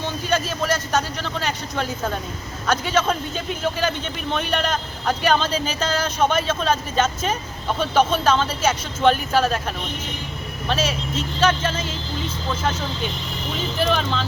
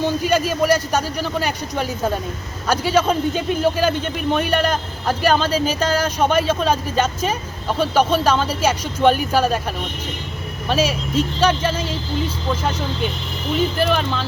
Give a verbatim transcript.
মন্ত্রীরা গিয়ে বলে আছে তাদের জন্য কোনো একশো চুয়াল্লিশ ধারা নেই। আজকে যখন বিজেপির লোকেরা, বিজেপির মহিলারা, আজকে আমাদের নেতারা সবাই যখন আজকে যাচ্ছে তখন তখন আমাদেরকে একশো চুয়াল্লিশ ধারা দেখানো হচ্ছে। মানে ধিক্কার জানাই এই পুলিশ প্রশাসনকে, পুলিশদেরও আর মান